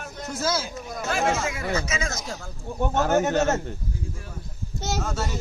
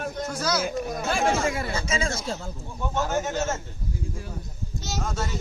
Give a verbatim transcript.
সুসা